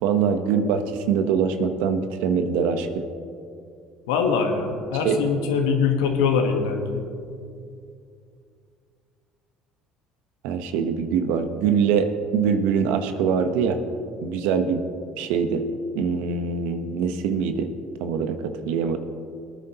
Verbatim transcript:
Vallahi gül bahçesinde dolaşmaktan bitiremediler aşkı. Vallahi ya. Her Şey, şeyin içine bir gül katıyorlar illa ki. her şeyde bir gül var. Gülle bülbülün aşkı vardı ya. Güzel bir şeydi. Hmm, Nesir miydi? Tam olarak hatırlayamadım.